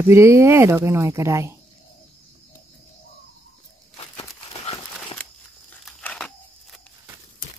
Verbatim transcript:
พี่เด้ดอกไอ้หน่อยก็ได้